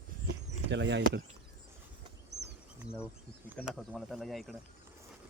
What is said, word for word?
त्याला या इकडं इकडं दाखव तुम्हाला, त्याला या इकडं.